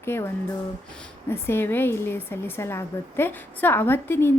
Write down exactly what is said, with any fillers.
ಒಂದು ಸೇವೆ ಇಲ್ಲಿ ಸಲ್ಲಿಸಲಾಗುತ್ತೆ. ಸೊ ಅವತ್ತಿನಿಂದ